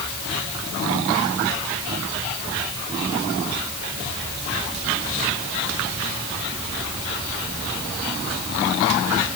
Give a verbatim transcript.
(no speech)